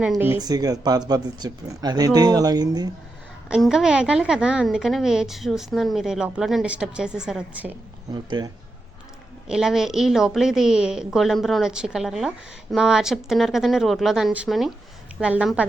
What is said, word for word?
ఇంకా వేగాలి కదా, అందుకనే వేచి చూస్తున్నాను. మీరు లోపల నేను డిస్టర్బ్ చేసేసారు వచ్చి. ఓకే, ఇలా వే ఈ లోపల ఇది గోల్డెన్ బ్రౌన్ వచ్చే కలర్లో మా వారు చెప్తున్నారు కదండి రోట్లో దంచమని. వెళ్దాం పద.